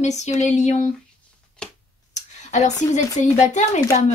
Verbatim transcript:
Messieurs les lions. Alors si vous êtes célibataire, mesdames,